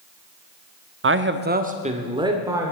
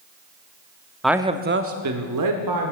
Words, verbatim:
I have thus been led by